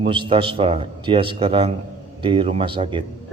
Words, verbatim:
Mustafa, dia sekarang di rumah sakit.